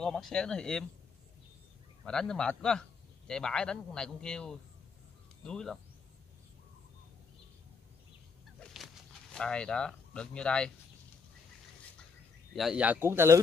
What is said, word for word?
con bắt xéo nó thì im, mà đánh nó mệt quá, chạy bãi đánh con này con kia đuối lắm. Đây đó, được như đây. Giờ giờ cuốn ta lưới.